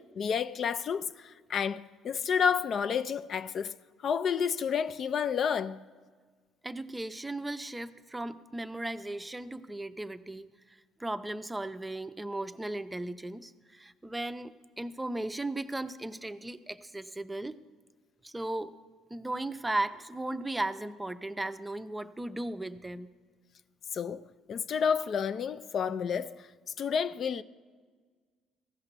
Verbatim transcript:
V I classrooms? And instead of knowledge access, how will the student even learn? Education will shift from memorization to creativity, problem solving, emotional intelligence. When information becomes instantly accessible, so knowing facts won't be as important as knowing what to do with them. So instead of learning formulas, student will